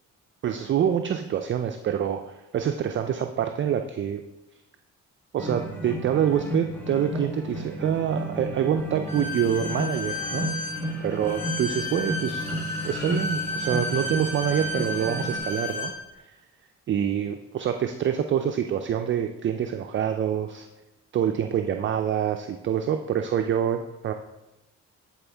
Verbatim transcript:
Pues hubo muchas situaciones, pero es estresante esa parte en la que, o sea, te, te habla el huésped, te habla el cliente y te dice, ah, I, I want to talk with your manager, ¿no? Pero tú dices, bueno, pues está bien, o sea, no tenemos manager, pero lo vamos a escalar, ¿no? Y, o sea, te estresa toda esa situación de clientes enojados, todo el tiempo en llamadas y todo eso. Por eso yo, ah,